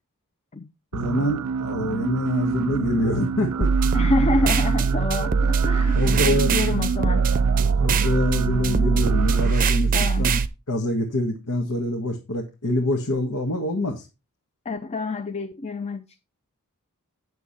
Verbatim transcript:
O zaman yemeğe hazırla geliyorum. Tamam. Bekliyorum o zaman. Sofraya hazırla geliyorum. Aracını tamam. Gaza getirdikten sonra eli boş bırak. Eli boş yollamak olmaz. Evet tamam hadi bekliyorum hadi.